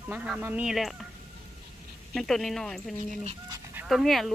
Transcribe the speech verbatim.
มาหามามีแล้วมันต้นน้อยๆเพิ่นอยู่นี่ต้นเนี้ย